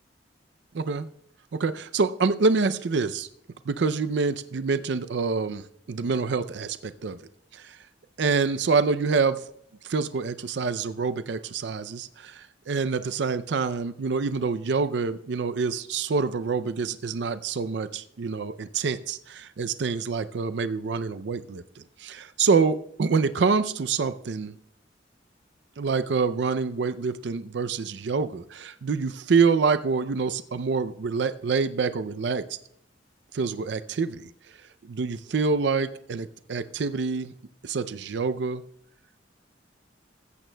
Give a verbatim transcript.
Okay. Okay. So, I mean, let me ask you this, because you meant you mentioned um, the mental health aspect of it, and so I know you have physical exercises, aerobic exercises, and at the same time, you know, even though yoga, you know, is sort of aerobic, is is not so much, you know, intense as things like uh, maybe running or weightlifting. So, when it comes to something like uh, running, weightlifting versus yoga, do you feel like, or you know, s- a more rela- laid back or relaxed physical activity? Do you feel like an act- activity such as yoga?